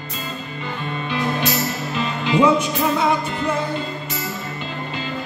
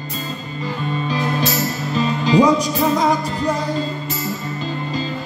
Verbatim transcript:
Won't you come out to play?